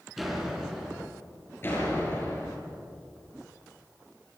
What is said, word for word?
(no speech)